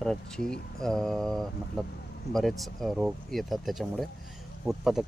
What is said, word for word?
ची मतलब बरेच रोग येतात, त्याच्यामुळे उत्पादक